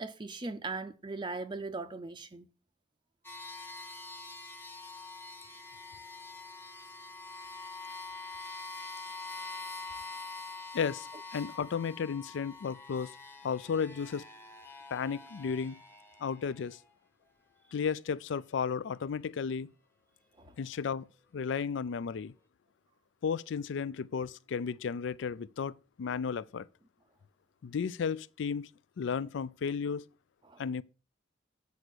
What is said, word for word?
efficient and reliable with automation. Yes, and automated incident workflows also reduces panic during outages. Clear steps are followed automatically instead of relying on memory. Post incident reports can be generated without manual effort. This helps teams learn from failures and